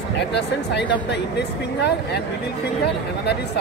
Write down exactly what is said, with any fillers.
Adjacent side of the index finger and middle finger, another is